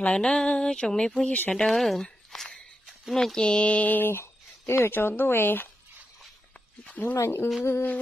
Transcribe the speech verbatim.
lại nó trồng mấy phun sẽ đỡ nó chè tôi ở chỗ tôi lúc nào như